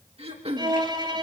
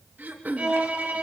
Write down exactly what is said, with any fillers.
(no speech)